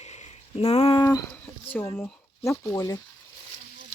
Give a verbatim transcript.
на цьому, на полі.